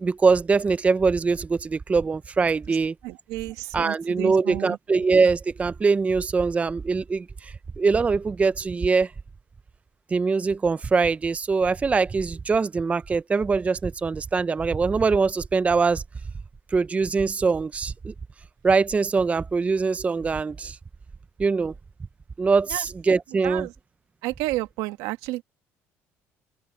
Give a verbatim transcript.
because definitely everybody's going to go to the club on Friday, Saturday, and you Saturday, know they can Sunday. play, yes, they can play new songs, and a, a a lot of people get to hear the music on Friday. So I feel like it's just the market. Everybody just needs to understand their market, because nobody wants to spend hours producing songs, writing song and producing song, and you know not That's getting. that's I get your point. I actually